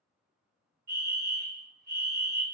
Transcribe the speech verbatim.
(no speech)